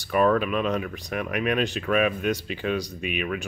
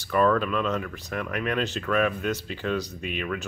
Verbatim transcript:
discard. I'm not one hundred percent. I managed to grab this because the original